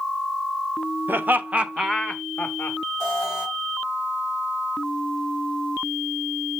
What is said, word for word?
(no speech)